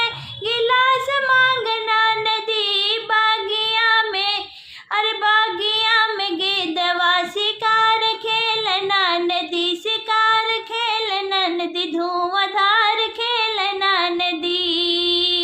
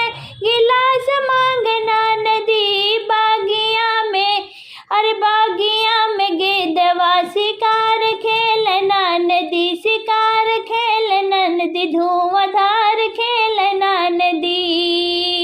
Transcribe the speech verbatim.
गिलास मांगना नदी बागिया में, अरे बागिया में गेदवा शिकार खेलना नदी, शिकार खेलना नदी धुआंधार खेलना नदी।